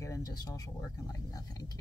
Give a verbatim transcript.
get into social work, and like, no thank you.